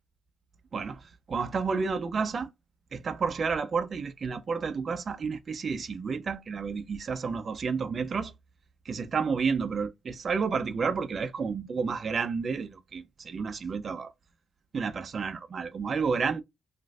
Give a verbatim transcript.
Bueno, cuando estás volviendo a tu casa, estás por llegar a la puerta y ves que en la puerta de tu casa hay una especie de silueta, que la ves quizás a unos doscientos metros, que se está moviendo, pero es algo particular porque la ves como un poco más grande de lo que sería una silueta de una persona normal, como algo grande.